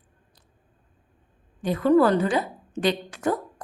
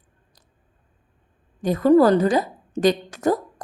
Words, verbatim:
দেখুন বন্ধুরা, দেখতে তো